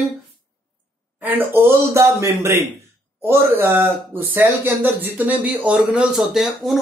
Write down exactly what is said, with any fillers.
and all the membrane, और cell के अंदर जितने भी ऑर्गेनल्स होते हैं उन